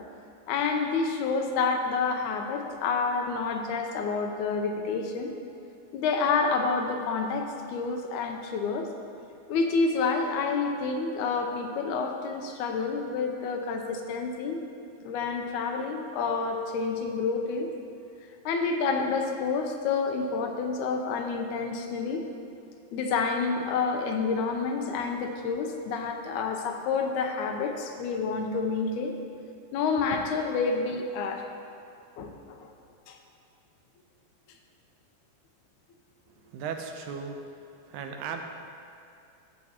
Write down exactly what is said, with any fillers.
And this shows that the habits are not just about the repetition, they are about the context, cues, and triggers, which is why I think uh, people often struggle with the consistency when traveling or changing routines, and it underscores the importance of unintentionally designing uh, environments and the cues that uh, support the habits we want to maintain, no matter where we are. That's true. And ab-